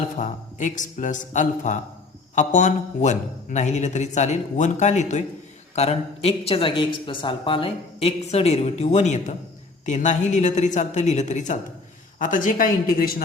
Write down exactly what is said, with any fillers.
Alpha x plus alpha upon one नाही लिहिलं तरी चालेल. वन का लिहितोय? कारण एकच्या जागी एक्स प्लस अल्फा आलाय, एक्सचं डेरिव्हेटिव्ह वन येतं. ते नाही लिहिलं तरी चालतं, लिहिलं तरी चालतं. आता जे काही इंटिग्रेशन